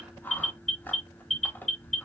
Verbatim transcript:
(no speech)